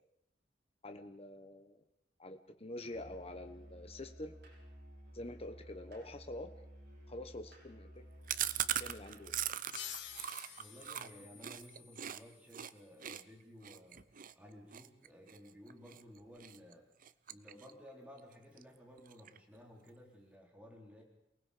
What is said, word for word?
على ال- على التكنولوجيا او على السيستم. زي ما انت قلت كده، لو حصل عطل خلاص هو سيستم الانتاج كامل عنده وقف. والله يعني انا لسه كنت دلوقتي شايف آه، فيديو آه، على اليوتيوب، آه، كان بيقول برضو اللي هو ال- اللي برضو يعني بعض الحاجات اللي احنا برضو ناقشناها وكده في الحوار اللي